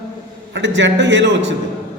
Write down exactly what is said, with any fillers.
అంటే జెడ్ ఏలో వచ్చింది.